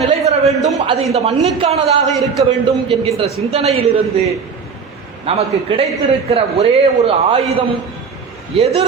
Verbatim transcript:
நிலை பெற வேண்டும், அது இந்த மண்ணுக்கானதாக இருக்க வேண்டும் என்கின்ற சிந்தனையிலிருந்து நமக்கு கிடைத்திருக்கிற ஒரே ஒரு ஆயுதம் எதிர்